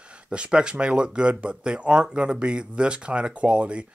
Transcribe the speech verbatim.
The specs may look good, but they aren't going to be this kind of quality